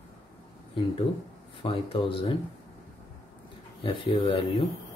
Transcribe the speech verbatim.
into five thousand F A value